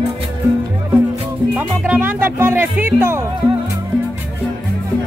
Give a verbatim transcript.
Estamos grabando al padrecito.